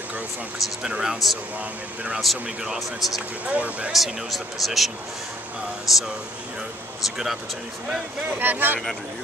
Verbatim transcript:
grow from because he's been around so long and been around so many good offenses and good quarterbacks. He knows the position. Uh, so, you know, it's a good opportunity for Matt. Matt, how